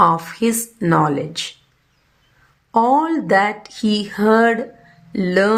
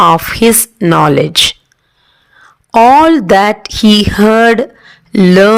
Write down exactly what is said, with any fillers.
of his knowledge. All that he heard, learned,